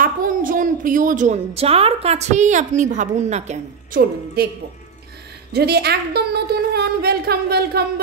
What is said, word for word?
আপনজন প্রিয়জন যার কাছেই আপনি ভাবুন না কেন, চলুন দেখব। যদি একদম নতুন হন, ওয়েলকাম ওয়েলকাম